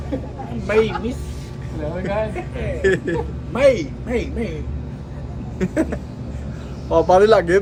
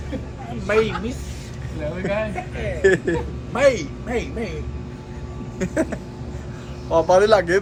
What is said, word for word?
May miss. May, may, may. Papa nila,